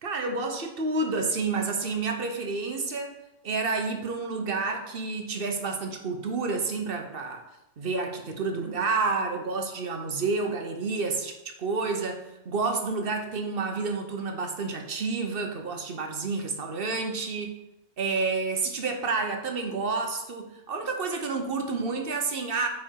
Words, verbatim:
Cara, eu gosto de tudo, assim, mas assim, minha preferência era ir para um lugar que tivesse bastante cultura, assim, para ver a arquitetura do lugar. Eu gosto de ir a museu, galeria, esse tipo de coisa. Gosto de um lugar que tem uma vida noturna bastante ativa, que eu gosto de barzinho, restaurante. É, se tiver praia, também gosto. A única coisa que eu não curto muito é assim, ah,